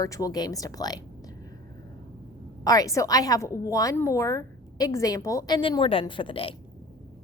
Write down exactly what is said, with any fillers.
virtual games to play. All right, so I have one more example and then we're done for the day.